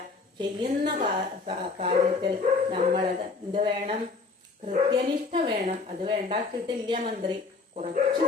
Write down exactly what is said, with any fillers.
ചെയ്യുന്ന കാര്യത്തിൽ നമ്മളത് എന്ത് വേണം? കൃത്യനിഷ്ഠ വേണം. അത് വേണ്ടാക്കിയിട്ടില്ല മന്ത്രി. കുറച്ച്